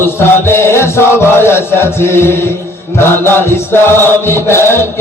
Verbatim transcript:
অনুষ্ঠানে সবাই এসেছি নানা ইসলামী ব্যাংক